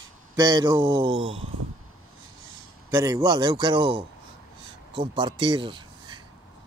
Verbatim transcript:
pero pero igual eu quero compartir